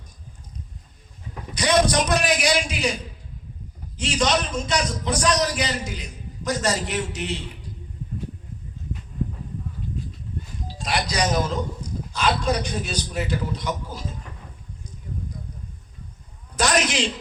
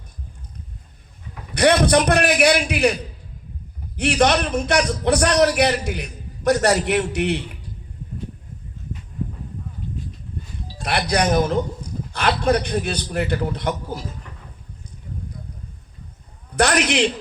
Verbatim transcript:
రేపు చంపరనే గ్యారంటీ లేదు, ఈ దాడులు ఇంకా కొనసాగని గ్యారంటీ లేదు. మరి దానికి ఏమిటి? రాజ్యాంగంలో ఆత్మరక్షణ చేసుకునేటటువంటి హక్కు ఉంది. దానికి